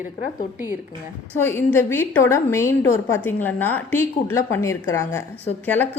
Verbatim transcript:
இருக்கிற தொட்டி இருக்குங்க. ஸோ இந்த வீட்டோட மெயின் டோர் பார்த்தீங்கன்னா டீ குட்ல பண்ணியிருக்கிறாங்க. ஸோ கிழக்கு